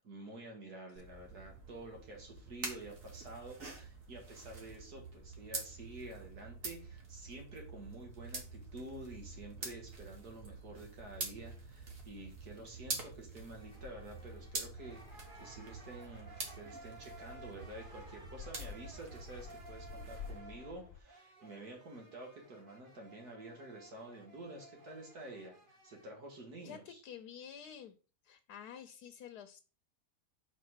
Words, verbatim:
muy admirable, la verdad, todo lo que ha sufrido y ha pasado, y a pesar de eso, pues ella sigue adelante, siempre con muy buena actitud y siempre esperando lo mejor de cada día. Y que lo siento que esté malita, ¿verdad? Pero espero que, que sí lo estén, que lo estén checando, ¿verdad? Y cualquier cosa me avisas, ya sabes que puedes contar conmigo. Y me habían comentado que tu hermana también había regresado de Honduras. ¿Qué tal está ella? ¿Se trajo a sus niños? Fíjate que bien. Ay, sí, se los